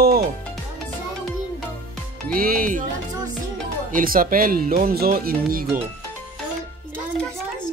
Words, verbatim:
Oui. Il s'appelle Lonzo Inigo.